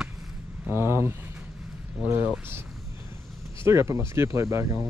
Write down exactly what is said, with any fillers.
Um, what else? Still gotta put my skid plate back on.